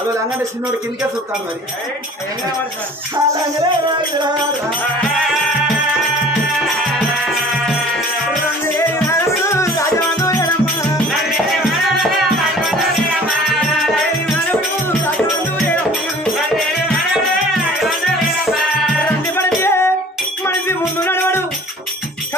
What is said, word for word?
అదో లంగంటే చిన్నోడు కిందకే చూస్తాను మరి